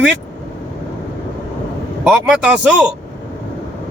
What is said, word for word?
วิตออกมาต่อสู้